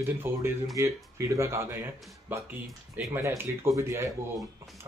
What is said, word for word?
With in four days उनके feedback आ गए हैं। बाकी एक मैंने एथलीट को भी दिया है, वो